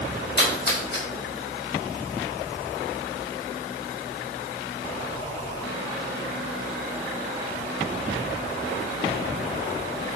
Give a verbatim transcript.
(no speech)